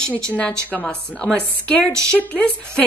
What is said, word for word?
işin içinden çıkamazsın. Ama scared shitless